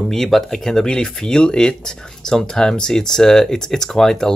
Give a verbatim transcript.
me, but I can really feel it. Sometimes it's uh, it's it's quite a